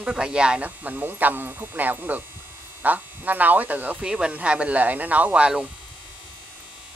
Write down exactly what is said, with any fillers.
rất là dài nữa, mình muốn cầm khúc nào cũng được. Đó, nó nối từ ở phía bên hai bên lề nó nối qua luôn.